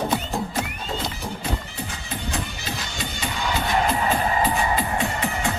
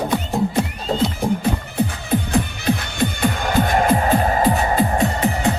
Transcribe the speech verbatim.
(no speech)